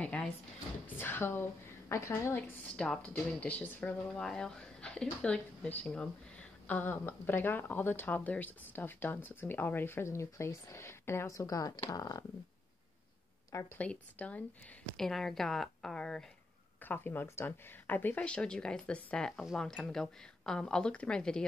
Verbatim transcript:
Alright guys, so I kind of like stopped doing dishes for a little while. I didn't feel like finishing them. Um, but I got all the toddlers stuff done, so it's going to be all ready for the new place. And I also got um, our plates done, and I got our coffee mugs done. I believe I showed you guys this set a long time ago. Um, I'll look through my video